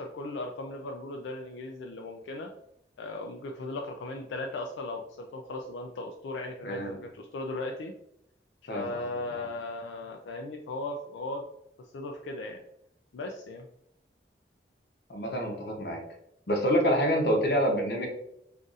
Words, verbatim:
كل ارقام ليفربول والدوري الانجليزي اللي ممكنه. آه، ممكن يفضل لك رقمين ثلاثه اصلا لو خسرتهم خلاص يبقى انت اسطوره يعني كمان مم. كنت اسطوره دلوقتي. ف فاهم فاهمني فهو هو تصادف كده يعني بس يعني عامة أنا متفق معاك، بس أقول لك على حاجة. أنت قلت لي على برنامج